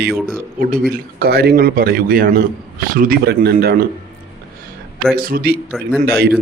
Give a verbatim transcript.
യോട് ഒടുവിൽ കാര്യങ്ങൾ പറയുകയാണ്. ശ്രുതി പ്രഗ്നൻ്റാണ്. ശ്രുതി പ്രഗ്നൻ്റ് ആയിരുന്നു.